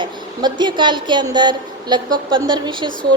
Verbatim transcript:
मध्यकाल के अंदर लगभग पंद्रहवीं से सोलह